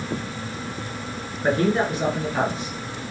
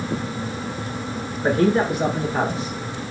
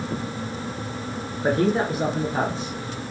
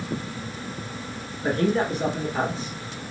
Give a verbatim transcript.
But he that was up in the palace